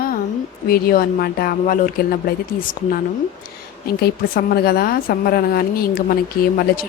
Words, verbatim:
Video అనమాట. అమ్మ వాళ్ళ ఊరికి వెళ్ళినప్పుడు అయితే తీసుకున్నాను. ఇంకా ఇప్పుడు సమ్మర్ కదా, సమ్మర్ అనగానే ఇంకా మనకి మల్లె